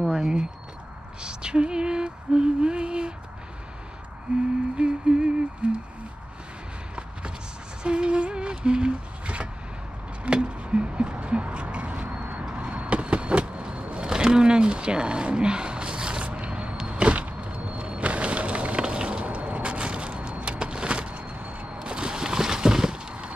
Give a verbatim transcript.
One straight up, where are you? Mm-hmm. Mm-hmm. Anong nandyan?